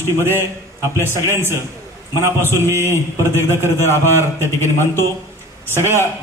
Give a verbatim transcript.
मध्ये आपल्या सगळ्यांचं मनापासून मी परत एकदा खरं तर आभार त्या ठिकाणी मानतो. सगळ्या